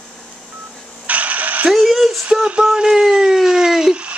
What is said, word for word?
The Easter Bunny!